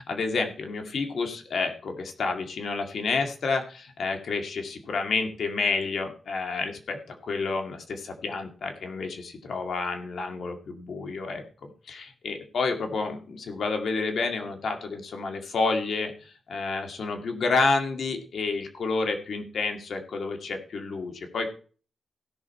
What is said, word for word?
Ad esempio, il mio ficus, ecco, che sta vicino alla finestra, ehm, cresce sicuramente meglio, ehm, rispetto a quello la stessa pianta che invece si trova nell'angolo più buio, ecco. E poi proprio, mhmm, se vado a vedere bene ho notato che insomma le foglie, ehm, sono più grandi e il colore è più intenso, ecco, dove c'è più luce. Poi